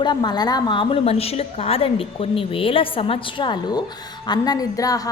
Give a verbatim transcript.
కూడా మనలా మామూలు మనుషులు కాదండి. కొన్ని వేల సంవత్సరాలు అన్న నిద్రాహార